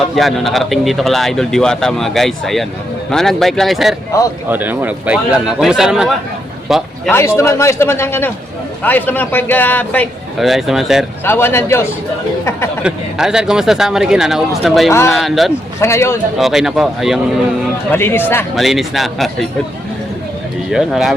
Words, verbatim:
Yan, no, nakarating dito kala Idol Diwata mga guys. Ayan, no. Mga nagbike lang eh, sir. Oh, oh dito mo, nagbike lang. No. Kumusta naman? Po? Ayos naman, ayos naman ang ano. Ayos naman ang pag-bike. Uh, ayos naman, sir. Sawa ng Diyos. Ano, sir, kumusta sa Marikina? Naubos na ba yung mga ah, andon? Sa ngayon. Okay na po. Yung... Malinis na. Malinis na. Ayun. Ayun, marami.